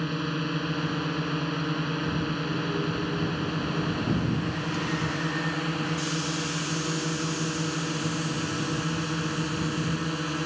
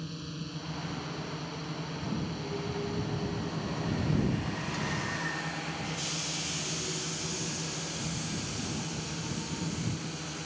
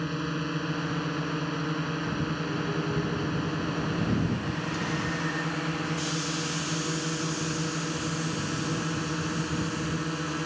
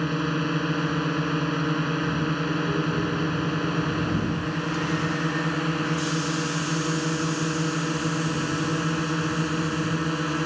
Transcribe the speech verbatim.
(no speech)